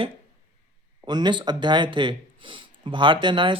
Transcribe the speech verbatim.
उन्नीस अध्याय थे। भारतीय न्याय